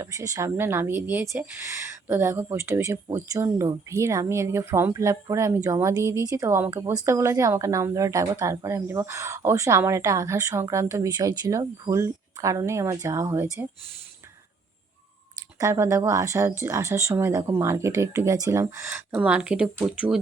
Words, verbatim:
অফিসের সামনে নামিয়ে দিয়েছে। তো দেখো পোস্ট অফিসে প্রচণ্ড ভিড়। আমি এদিকে ফর্ম ফিল আপ করে আমি জমা দিয়ে দিয়েছি। তো আমাকে বসতে বলেছে, আমাকে নাম ধরে ডাকবো, তারপরে আমি দেবো। অবশ্যই আমার এটা আধার সংক্রান্ত বিষয় ছিল, ভুল কারণেই আমার যাওয়া হয়েছে। তারপর দেখো আসার আসার সময় দেখো মার্কেটে একটু গেছিলাম। তো মার্কেটে প্রচুর